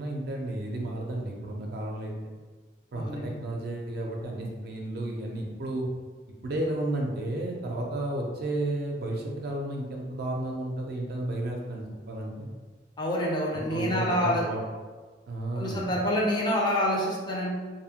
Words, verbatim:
ఇంతే అండి. ఏది మారదండి ఇప్పుడున్న కాలంలో అయితే. ఇప్పుడంతా ఓకే. టెక్నాలజీ అయింది కాబట్టి అన్ని స్క్రీన్‌లు ఇయన్నీ ఇప్పుడు ఇప్పుడే ఇలా ఉందంటే తర్వాత వచ్చే భవిష్యత్తు కాలంలో ఇంకెంత దారుణంగా ఉంటది ఏంటని భయమేస్తుందండి చెప్పాలంటే. అవునండి. అవునండి. ఇప్పుడున్న నేనలా ఆలో టెక్నాలజీ వాడు ఆ! కొన్ని సందర్భాల్లో నేను అలా ఆలోచిస్తానండి.